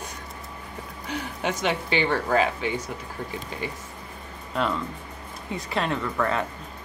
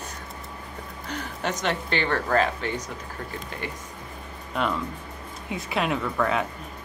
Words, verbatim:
That's my favorite rat face with the crooked face. Um, he's kind of a brat.